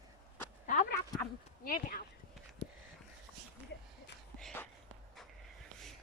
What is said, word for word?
Dobra, tam, nie miał.